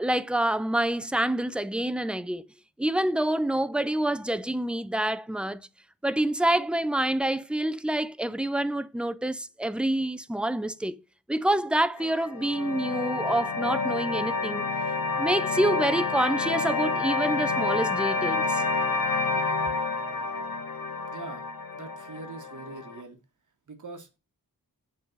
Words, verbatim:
like uh, my sandals again and again, even though nobody was judging me that much. But inside my mind I felt like everyone would notice every small mistake, because that fear of being new, of not knowing anything, makes you very conscious about even the smallest details. Yeah, that fear is very real because